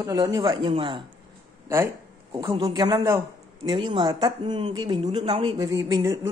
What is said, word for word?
nó lớn như vậy nhưng mà đấy cũng không tốn kém lắm đâu. Nếu như mà tắt cái bình đun nước nóng đi, bởi vì bình đun